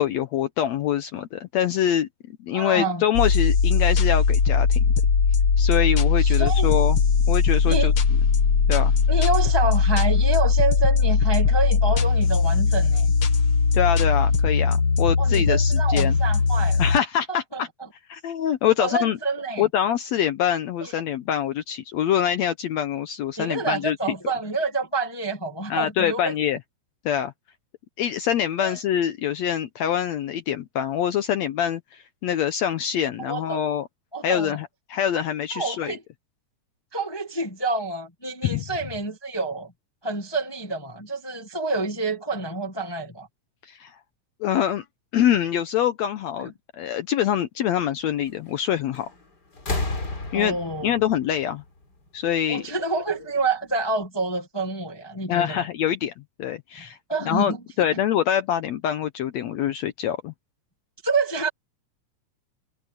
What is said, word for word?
有活动或者什么的，但是因为周末其实应该是要给家庭的，所以我会觉得说，我会觉得说就是，对啊。你有小孩也有先生，你还可以保有你的完整呢。对啊，对啊，可以啊，我有自己的时间。吓坏了。我早上我早上四点半或者三点半我就起，我如果那一天要进办公室，我三点半就起床。你那个叫半夜好吗？啊，对，半夜，对啊，一三点半是有些人台湾人的一点半，或者说三点半那个上线，然后还有人还还有人还没去睡的。我可以请教吗？你你睡眠是有很顺利的吗？就是是会有一些困难或障碍的吗？嗯、呃，有时候刚好，呃，基本上基本上蛮顺利的，我睡很好，因为、哦、因为都很累啊，所以我觉得会不会是因为在澳洲的氛围啊？你觉得、呃、有一点对，然后对，但是我大概八点半或九点我就去睡觉了。这个假的？